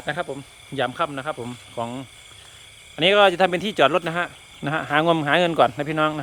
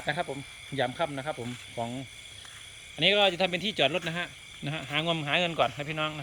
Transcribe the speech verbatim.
นะครับผมยามค่ำนะครับผมของอันนี้ก็จะทำเป็นที่จอดรถนะฮะนะฮะหางมหาเงินก่อนนะพี่น้อง